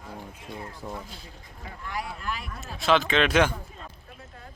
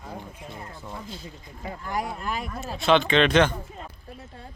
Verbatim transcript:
છ સાત સાત કેરેટ છે.